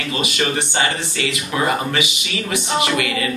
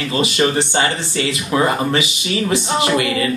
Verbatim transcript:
We'll show the side of the stage where a machine was situated. Oh.